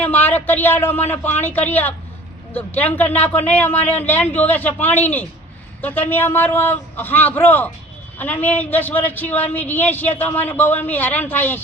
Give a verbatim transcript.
મારે કરી આલો, મને પાણી કરી આપ, ટેન્કર નાખો. નહીં, અમારે લેન્ડ જોવે છે પાણીની, તો તમે અમારું સાંભળો. અને અમે દસ વર્ષથી અમે રહીએ છીએ તો અમને બહુ અમે હેરાન થાય છે.